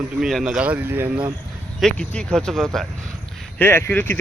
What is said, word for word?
तुम्ही यांना जागा दिली, यांना हे किती खर्च करत आहे, हे ॲक्च्युली किती